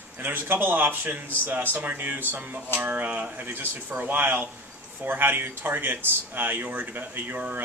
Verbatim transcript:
And there's a couple of options. Uh, some are new, some are uh, have existed for a while, for how do you target uh, your your